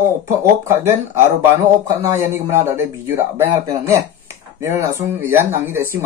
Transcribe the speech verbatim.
op khaden aro banu op khana yani gmana da de video da bangar penang ne ne na sung yan nangi da si